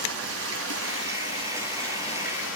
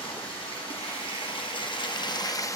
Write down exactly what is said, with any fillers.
(no speech)